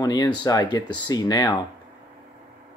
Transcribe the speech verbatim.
on the inside get to see now